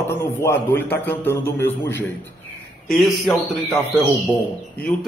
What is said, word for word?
no voador ele está cantando do mesmo jeito. Esse é o trinta-ferro bom. E o